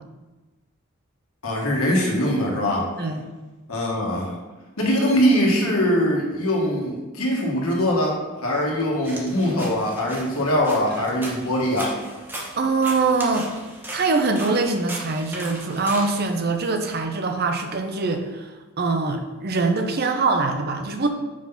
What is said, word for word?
啊，是人使用的是吧？对。呃，那这个东西是用金属制作的，还是用木头啊，还是用塑料啊，还是用玻璃啊？哦，它有很多类型的材质，主要选择这个材质的话是根据，嗯、人的偏好来的吧，就是不